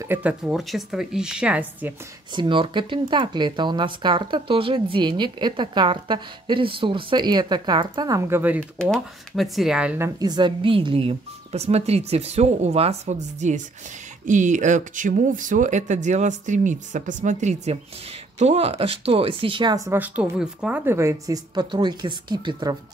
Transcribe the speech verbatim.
Это творчество и счастье. Семерка пентаклей. Это у нас карта тоже денег. Это карта ресурса. И эта карта нам говорит о материальном изобилии. Посмотрите, все у вас вот здесь. И э, к чему все это дело стремится. Посмотрите. То, что сейчас во что вы вкладываетесь по тройке скипетров,